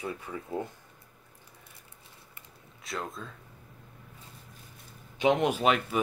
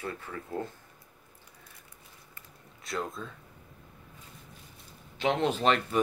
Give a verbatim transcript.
Really pretty cool. Joker. It's almost like the